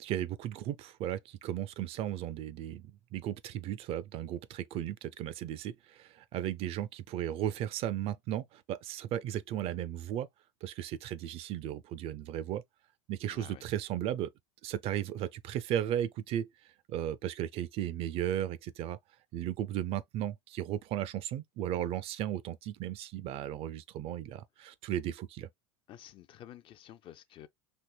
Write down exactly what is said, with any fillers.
Parce qu'il y avait beaucoup de groupes, voilà, qui commencent comme ça en faisant des des des groupes tributes, voilà, d'un groupe très connu, peut-être comme A C/D C, avec des gens qui pourraient refaire ça maintenant. Bah, ce serait pas exactement la même voix, parce que c'est très difficile de reproduire une vraie voix, mais quelque chose de Ah ouais. très semblable. Ça t'arrive enfin, tu préférerais écouter, heu, parce que la qualité est meilleure et cetera, le groupe de maintenant qui reprend la chanson ou alors l'ancien authentique, même si, bah, l'enregistrement, il a tous les défauts qu'il a? Ah, c'est une très bonne question parce que